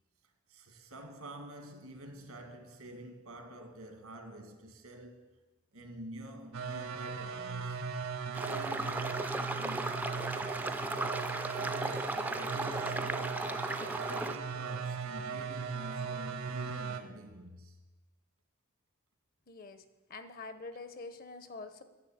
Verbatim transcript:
S- Some farmers even started saving part of their harvest to sell in new, nearby villages, making life easier and realizing that growing crops can really transform rural livelihoods. Yes, and hybridization is also